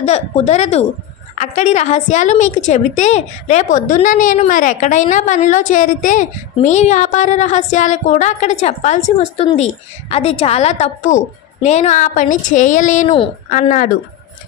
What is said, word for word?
కుదరదు. అక్కడి రహస్యాలు మీకు చెబితే రేపొద్దున్న నేను మరెక్కడైనా పనిలో చేరితే మీ వ్యాపార రహస్యాలు కూడా అక్కడ చెప్పాల్సి వస్తుంది. అది చాలా తప్పు. నేను ఆ పని చేయలేను అన్నాడు.